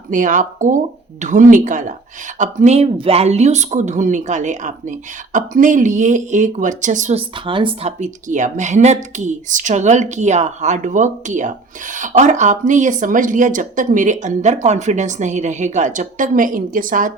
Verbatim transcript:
अपने आप को ढूंढ निकाला, अपने वैल्यूज़ को ढूंढ निकाले, आपने अपने लिए एक वर्चस्व स्थान स्थापित किया, मेहनत की, स्ट्रगल किया, हार्डवर्क किया और आपने ये समझ लिया जब तक मेरे अंदर कॉन्फिडेंस नहीं रहेगा, जब तक मैं इनके साथ